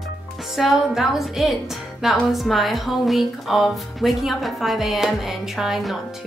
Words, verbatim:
So that was it. That was my whole week of waking up at five A M and trying not to